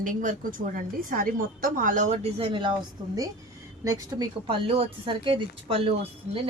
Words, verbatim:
Ending వరకు చూడండి. Sorry మొత్తం ఆల్ ఓవర్ డిజైన్ ఇలా వస్తుంది. నెక్స్ట్ మీకు పళ్ళు వచ్చేసరికి రిచ్ పళ్ళు వస్తుంది.